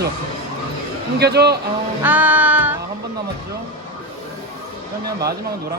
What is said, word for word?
숨겨줘. 아, 아... 아, 한 번 남았죠. 그러면 마지막 노란